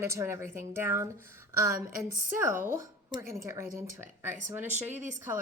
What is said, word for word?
to turn everything down. Um, and so we're going to get right into it. All right, so I'm going to show you these colors.